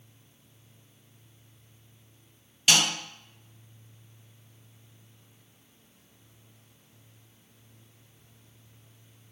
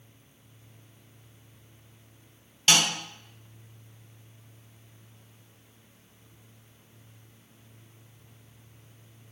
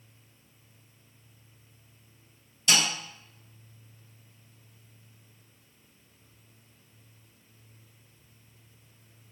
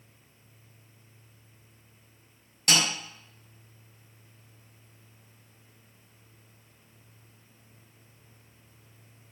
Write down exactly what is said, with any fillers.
(no speech)